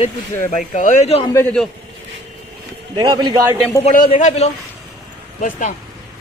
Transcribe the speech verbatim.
पूछ रहे बाइक का। ओए जो हम पे थे जो देखा पहली गाड़ी टेम्पो पड़े हो देखा पिलो बस था